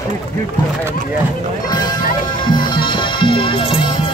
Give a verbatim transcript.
Good, good to have, yeah.